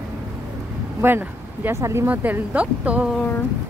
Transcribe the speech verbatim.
Bueno, ya salimos del doctor.